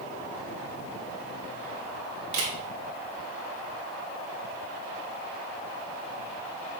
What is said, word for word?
(no speech)